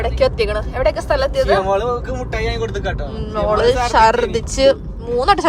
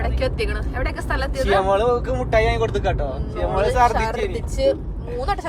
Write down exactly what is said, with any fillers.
എവിടേക്ക് എത്തിക്കണം. എവിടെയൊക്കെ സ്ഥലത്തിയത് മോള് ഛർദിച്ച് മൂന്നോട്ട്